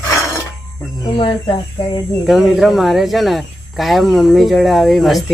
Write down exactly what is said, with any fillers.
તો મિત્રો મારે છે ને કાયમ મમ્મી જોડે આવી મસ્તી